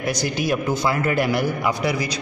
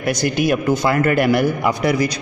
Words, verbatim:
capacity up to five hundred milliliters, after which